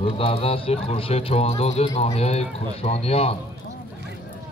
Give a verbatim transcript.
در دست خورشید چوانداز ناحیه کوشانیان